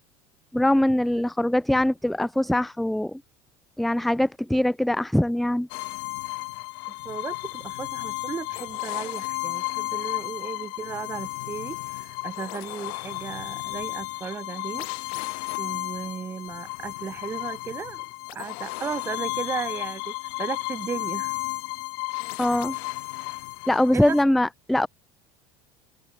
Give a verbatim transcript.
برغم ان الخروجات يعني بتبقى فسح و يعني حاجات كتيرة كده احسن يعني. الخروجات بتبقى فسح، بس انا بحب اريح، يعني بحب ان انا ايه اجي كده اقعد على سريري، اشغل لي حاجه رايقه اتفرج عليها، ومع اكله حلوه كده، قاعده خلاص انا كده يعني ملكت الدنيا. اه لا، وبالذات انت لما لا